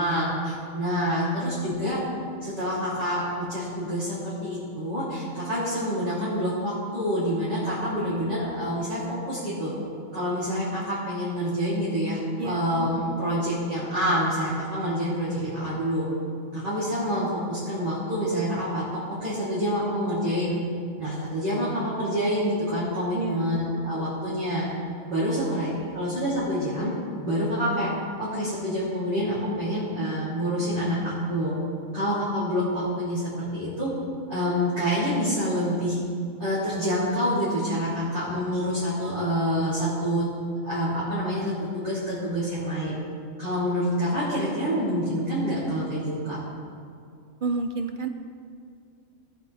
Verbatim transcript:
Nah nah, terus juga setelah Kakak pecah tugas seperti itu, Kakak bisa menggunakan blok waktu, di mana Kakak bener-bener, eee, misalnya fokus gitu. Kalau misalnya Kakak pengen ngerjain gitu ya, Iya. mmm, project yang A, misalnya Kakak ngerjain project yang A dulu. Kakak bisa memfokuskan waktu, misalnya Kakak patok, "Oke, satu jam aku mau ngerjain." Nah, satu jam Kakak kerjain gitu kan, Iya. komitmen, eee, waktunya. Baru selesai, kalau sudah satu jam, baru Kakak kayak, "Oke, satu jam kemudian aku pengen, eee, ngurusin anak aku." Kalau Kakak blok waktunya seperti itu, mmm, kayaknya bisa lebih, eee, terjangkau gitu cara Kakak mengurus satu, eee, satu, eee, apa namanya, satu tugas ke tugas yang lain. Kalau menurut Kakak kira-kira memungkinkan nggak kalau kayak gitu, Kak? Memungkinkan.